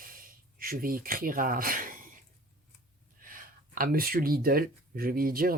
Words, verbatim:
Je vais écrire à, à Monsieur Lidl, je vais lui dire